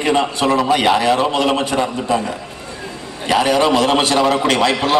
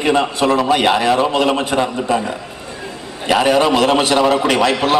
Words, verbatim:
சொல்லணும்னா யார் யாரோ முதலமைச்சரா இருந்துட்டாங்க. யார் யாரோ முதலமைச்சரா வரக்கூடிய வாய்ப்பெல்லாம்